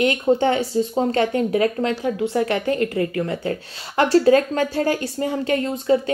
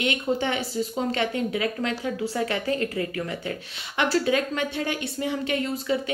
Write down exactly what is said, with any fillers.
एक होता है इस जिसको हम कहते हैं डायरेक्ट मेथड, दूसरा कहते हैं इटरेटिव मेथड। अब जो डायरेक्ट मेथड है इसमें हम क्या यूज़ करते हैं,